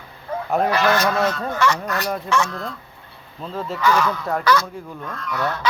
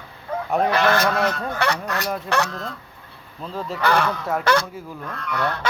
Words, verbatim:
আজকে সবাই ভালো আছেন, আমি ভালো আছি বন্ধুরা। বন্ধুরা দেখতে দেখুন টার্কি মুরগিগুলো ওরা